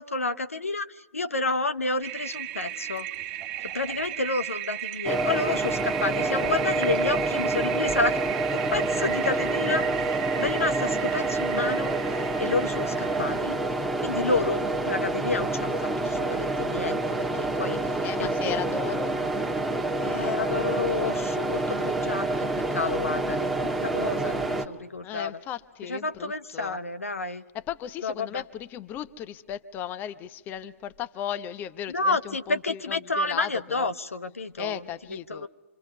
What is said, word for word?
la catenina, io però ne ho ripreso un pezzo. Praticamente loro sono andati via, poi loro sono scappati, siamo guardati negli occhi, mi sono ripresa un pezzo di catenina, mi è rimasta sul pezzo in mano e loro sono scappati. Quindi loro la catenina non ce l'hanno fatto assolutamente niente, poi è una sera dopo. Erano sotto, già peccato, guarda, questa cosa mi sono ricordata. Eh, infatti, ci ha fatto brutto. pensare, dai. E poi così no, secondo vabbè. me è pure più brutto rispetto a magari ti sfilare il portafoglio, lì è vero, ti No, senti un sì, po' perché ti mettono le mani violato, però... addosso, capito? Eh, Ti capito. mettono